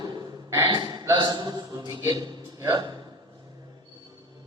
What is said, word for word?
and plus two, so we get here